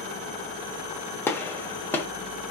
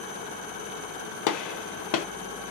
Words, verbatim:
(no speech)